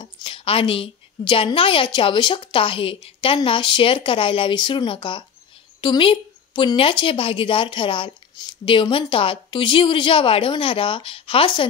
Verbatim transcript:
आणि ज्यांना याची आवश्यकता आहे त्यांना शेअर करायला विसरू नका. तुम्ही पुण्याचे भागीदार ठराल. देव म्हणतात, तुझी ऊर्जा वाढवणारा हा